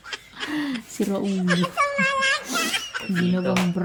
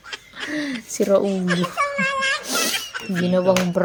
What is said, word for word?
Sira ulo. Ginawang